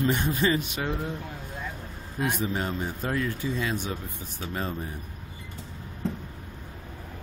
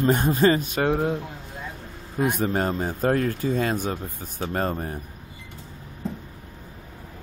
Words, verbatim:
Mailman showed up? Who's the mailman? Throw your two hands up if it's the mailman.